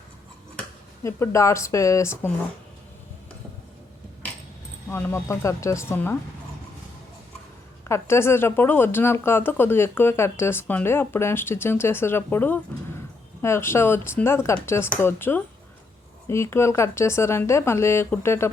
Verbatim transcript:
ఇప్పుడు డాట్స్ వేసుకుందాం. అవును, మొత్తం కట్ చేస్తున్నా. కట్ చేసేటప్పుడు ఒరిజినల్ క్లాత్ కొద్దిగా ఎక్కువే కట్ చేసుకోండి. అప్పుడు నేను స్టిచ్చింగ్ చేసేటప్పుడు ఎక్స్ట్రా వచ్చిందో అది కట్ చేసుకోవచ్చు. ఈక్వల్ కట్ చేశారంటే మళ్ళీ కుట్టేటప్పుడు